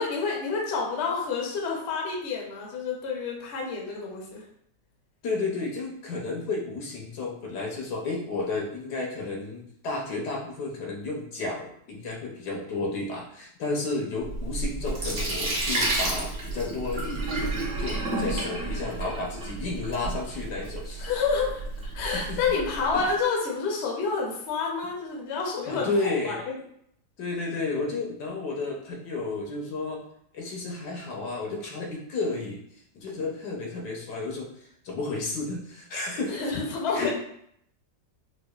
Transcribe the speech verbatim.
你会你会找不到合适的发力点吗？就是对于攀岩这个东西。对对对，就可能会无形中本来是说，诶，我的应该可能大绝大部分可能用脚应该会比较多，对吧？但是有无形中可能我去把比较多的力就在手一下，然后把自己硬拉上去那一种。那你爬完了之后，岂不是手臂会很酸吗？就是你知道手臂很痛吗？对对对，我就然后我的朋友就说，哎，其实还好啊，我就爬了一个而已，我就觉得特别特别酸，我就说怎么回事呢？怎么回？